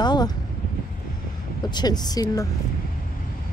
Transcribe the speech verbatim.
C'è il Sinna.